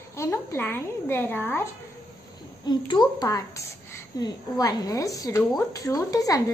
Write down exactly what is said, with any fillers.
In a plant there are two parts. One is root. Root is under